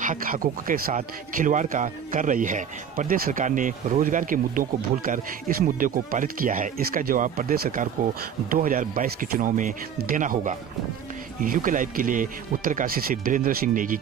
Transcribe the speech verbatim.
हक हकूक के साथ खिलवाड़ का कर रही है। प्रदेश सरकार ने रोजगार के मुद्दों को भूलकर इस मुद्दे को पारित किया है। इसका जवाब प्रदेश सरकार को दो हज़ार बाईस के चुनाव में देना होगा। यूके लाइव के लिए उत्तरकाशी से वीरेंद्र सिंह नेगी।